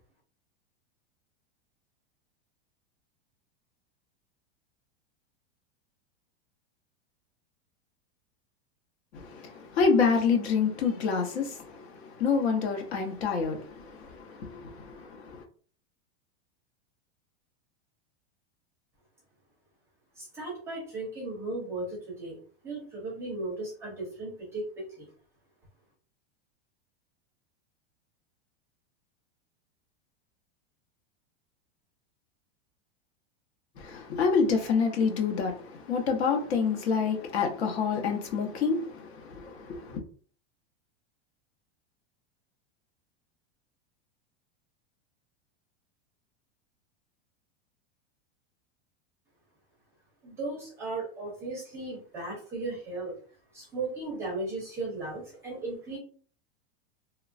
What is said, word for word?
I barely drink two glasses. No wonder I'm tired. Start by drinking more water today. You'll probably notice a difference pretty quickly. I will definitely do that. What about things like alcohol and smoking? Those are obviously bad for your health. Smoking damages your lungs and increases